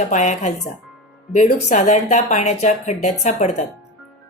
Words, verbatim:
पायाखालचा. बेडूक साधारणतः पाण्याच्या खड्ड्यात सापडतात.